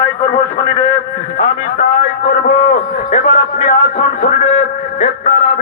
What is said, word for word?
তাই করব শনিদেব, আমি তাই করব। এবার আপনি আসুন শনিদেব।